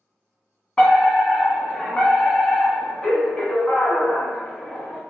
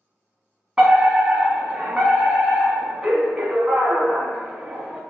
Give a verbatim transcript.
This is a violent one.